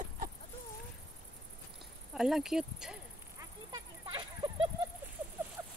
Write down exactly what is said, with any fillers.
Ala, cute.